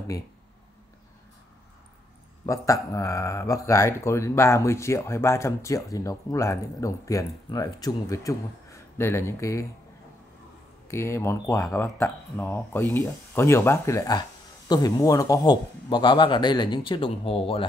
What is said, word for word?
nghìn. Bác tặng à, bác gái thì có đến ba mươi triệu hay ba trăm triệu thì nó cũng là những đồng tiền, nó lại chung Việt Trung. Đây là những cái cái món quà các bác tặng nó có ý nghĩa. Có nhiều bác thì lại à tôi phải mua nó có hộp. Báo cáo bác là đây là những chiếc đồng hồ gọi là